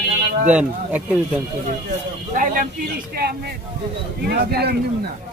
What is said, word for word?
দেন এক কেজি দেন।